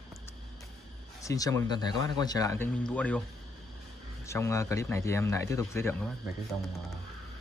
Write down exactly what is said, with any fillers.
Xin chào mừng toàn thể các bác đã quay trở lại kênh Minh Vũ Audio. Trong clip này thì em lại tiếp tục giới thiệu các bác về cái dòng